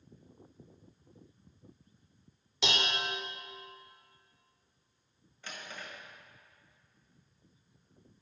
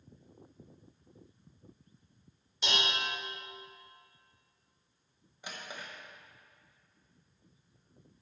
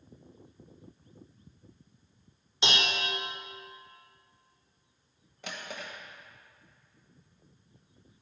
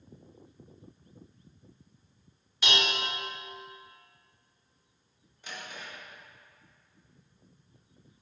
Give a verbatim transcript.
(no speech)